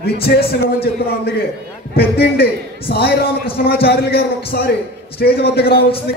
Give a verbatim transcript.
విచ్చేస్తున్నామని చెప్తున్నాం. అందుకే పెద్దిండి సాయి రామకృష్ణమాచార్యులు గారు ఒకసారి స్టేజ్ వద్దకు రావాల్సింది.